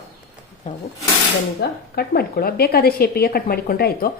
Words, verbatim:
ನಾವು ಇದನ್ನೀಗ ಕಟ್ ಮಾಡಿಕೊಳ್ಳುವ. ಬೇಕಾದ ಶೇಪಿಗೆ ಕಟ್ ಮಾಡಿಕೊಂಡ್ರೆ ಆಯಿತು.